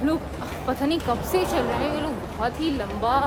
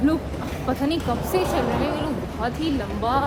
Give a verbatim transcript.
लोग पता नहीं कब से चल रहे हैं, ये लोग बहुत ही लंबा